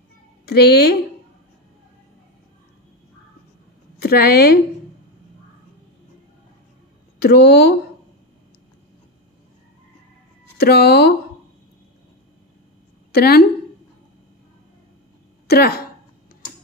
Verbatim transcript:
त्रे, त्रय, throw, throw, त्रन, त्रह।